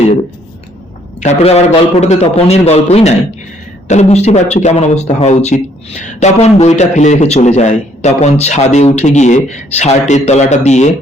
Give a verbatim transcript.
যাবে। তারপরে আবার গল্পটাতে তপনের গল্পই নাই, তাহলে বুঝতে পারছো কেমন অবস্থা হওয়া উচিত। তপন বইটা ফেলে রেখে চলে যায়। তপন ছাদে উঠে গিয়ে শার্টের তলাটা দিয়ে